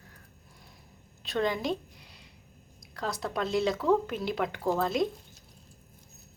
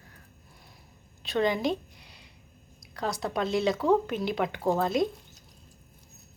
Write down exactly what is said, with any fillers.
చూడండి, కాస్త పల్లీలకు పిండి పట్టుకోవాలి.